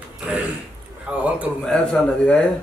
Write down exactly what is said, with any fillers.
حاول كل ما أفهم هذه